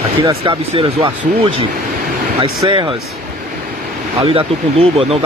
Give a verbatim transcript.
Aqui nas cabeceiras do açude, as serras ali da Tucunduba, não